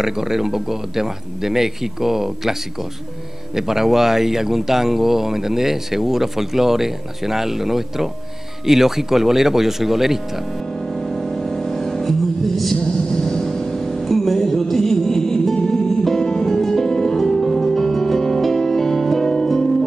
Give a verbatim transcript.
Recorrer un poco temas de México, clásicos, de Paraguay, algún tango, ¿me entendés? Seguro, folclore, nacional, lo nuestro. Y lógico el bolero, porque yo soy bolerista. Muy bella melodía.